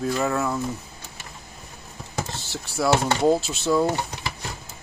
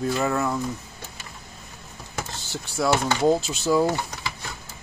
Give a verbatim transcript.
Be right around six thousand volts or so.